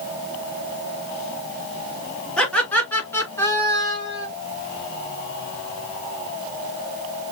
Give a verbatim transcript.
(no speech)